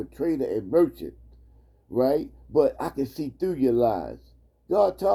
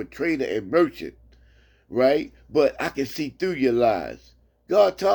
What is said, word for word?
a trader and merchant, right? But I can see through your lies. God taught